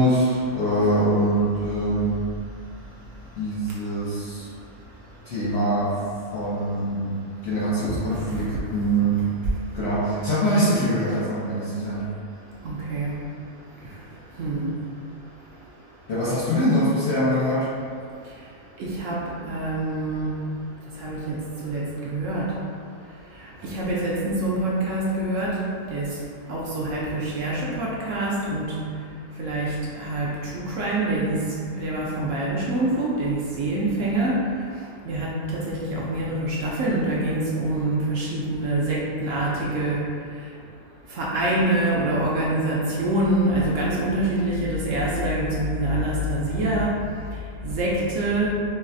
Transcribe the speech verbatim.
Und ähm, dieses Thema von Generationskonflikten, genau, das hat man nicht so viel gehört davon, ehrlich gesagt. Okay. Hm. Ja, was hast du denn sonst bisher gehört? Ich habe, ähm, das habe ich jetzt zuletzt gehört. Ich habe jetzt letztens so einen Podcast gehört, der ist auch so halb Recherche-Podcast und vielleicht halb True Crime, der, ist, der war vom Bayerischen Rundfunk, der hieß Seelenfänger. Der hat tatsächlich auch mehrere Staffeln und da ging es um verschiedene sektenartige Vereine oder Organisationen, also ganz unterschiedliche. Das erste, da gibt es eine Anastasia-Sekte,